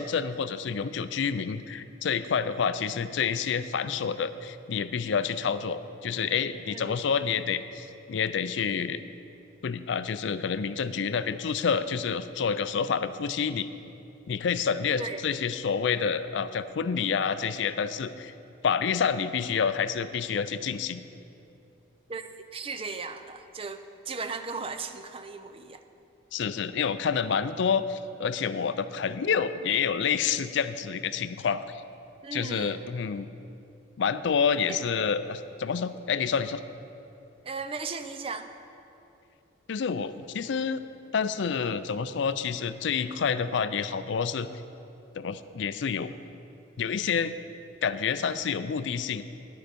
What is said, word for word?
证或者是永久居民这一块的话，其实这一些繁琐的你也必须要去操作，就是哎，你怎么说你也得你也得去不啊，就是可能民政局那边注册，就是做一个合法的夫妻，你你可以省略这些所谓的啊叫婚礼啊这些，但是法律上你必须要还是必须要去进行。对，是这样的，就基本上跟我的情况一模一样。是是，因为我看的蛮多，而且我的朋友也有类似这样子一个情况，嗯、就是嗯，蛮多也是怎么说？哎，你说你说。呃，没事，你讲。就是我其实，但是怎么说？其实这一块的话，也好多是怎么也是有有一些感觉上是有目的性。